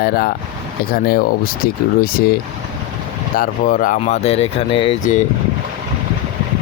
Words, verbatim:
এরা এখানে অবস্থিত রয়েছে। তারপর আমাদের এখানে এই যে